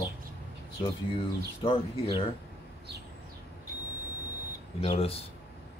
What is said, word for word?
So if you start here, you notice